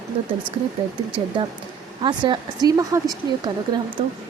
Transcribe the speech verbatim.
తెలుసుకునే ప్రయత్నం చేద్దాం. ఆ శ్రీ మహావిష్ణువు యొక్క అనుగ్రహంతో